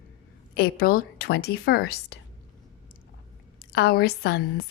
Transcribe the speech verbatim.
April twenty-first. Our sons.